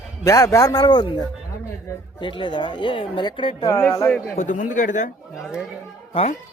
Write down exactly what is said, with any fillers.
బేర బేర మెలగా అవుతుంది ఎట్లేదా ఏ మరి ఎక్కడ అలా కొద్ది ముందుకు ఎడదా